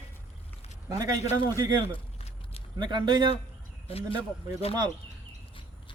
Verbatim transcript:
എന്നെ കഴിക്കട്ടെ നോക്കിയിരിക്കുകയായിരുന്നു. എന്നെ കണ്ടു കഴിഞ്ഞാൽ എന്തിൻ്റെ ഇത് മാറും.